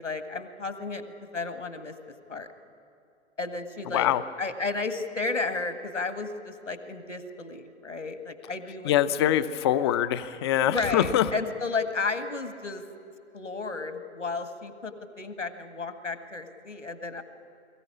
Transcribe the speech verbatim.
like, "I'm pausing it because I don't wanna miss this part." And then she, like Wow. I and I stared at her 'cause I was just, like, in disbelief, right? Like, I knew what Yeah, she it's very forward. Yeah. Right, and so, like, I was just floored while she put the thing back and walked back to her seat, and then I